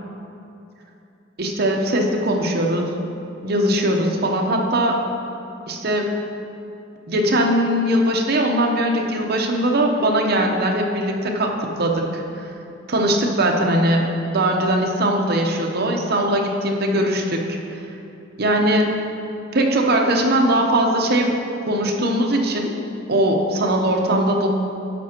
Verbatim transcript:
İşte sesli konuşuyoruz, yazışıyoruz falan. Hatta işte geçen yılbaşı değil, ondan bir önceki yılbaşında da bana geldiler. Hep birlikte kutladık. Tanıştık zaten, hani daha önceden İstanbul'da yaşıyordu o. İstanbul'a gittiğimde görüştük. Yani pek çok arkadaşımdan daha fazla şey konuştuğumuz için o sanal ortamda da